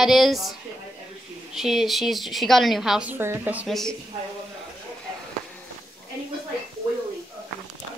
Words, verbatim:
That is, she she's she got a new house for Christmas.